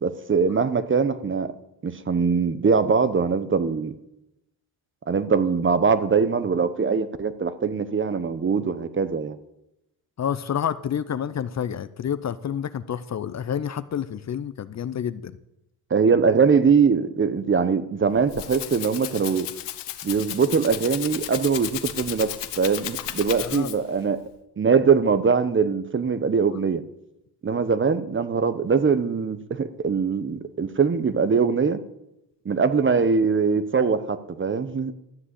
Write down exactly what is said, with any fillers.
بس مهما كان احنا مش هنبيع بعض، وهنفضل هنفضل مع بعض دايما، ولو في اي حاجة انت محتاجني فيها انا موجود، وهكذا يعني. اه الصراحة التريو كمان كان فاجع، التريو بتاع الفيلم ده كان تحفة، والأغاني حتى اللي في الفيلم كانت جامدة جدا. هي الاغاني دي يعني زمان تحس ان هم كانوا بيظبطوا الاغاني قبل ما بيظبطوا الفيلم نفسه، فاهم؟ دلوقتي اه بقى انا نادر موضوع ان الفيلم يبقى ليه اغنيه، انما زمان يا نهار ابيض لازم ال- ال- الفيلم يبقى ليه اغنيه من قبل ما ي- يتصور حتى، فاهم؟